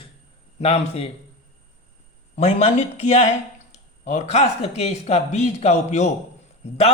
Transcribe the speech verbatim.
नाम से महिमान्वित किया है और खास करके इसका बीज का उपयोग